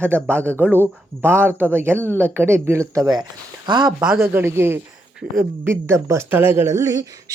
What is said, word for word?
ದೇಹದ ಭಾಗಗಳು ಭಾರತದ ಎಲ್ಲ ಕಡೆ ಬೀಳುತ್ತವೆ. ಆ ಭಾಗಗಳಿಗೆ ಬಿದ್ದ ಸ್ಥಳಗಳಲ್ಲಿ